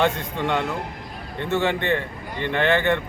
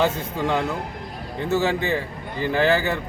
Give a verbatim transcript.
ఆశిస్తున్నాను. ఎందుకంటే ఈ నయాగర్